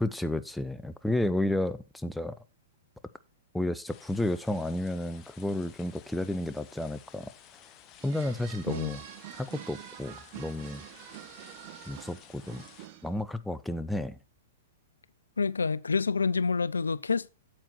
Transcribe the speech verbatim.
그치, 그치. 그게 오히려 진짜, 오히려 진짜 구조 요청 아니면은 그거를 좀 더 기다리는 게 낫지 않을까. 혼자는 사실 너무 할 것도 없고, 너무 무섭고 좀 막막할 것 같기는 해. 그러니까 그래서 그런지 몰라도 그 캐스